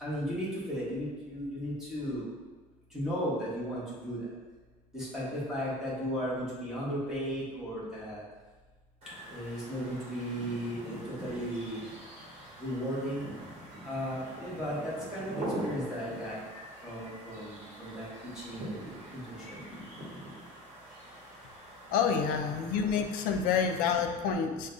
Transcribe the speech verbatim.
I mean, you need to feel it. You need, you, you need to to know that you want to do that, despite the fact that you are going to be underpaid or that it's not going to be uh, totally rewarding. Uh, but that's kind of the experience that I got from, from, from that teaching internship. Oh yeah, you make some very valid points.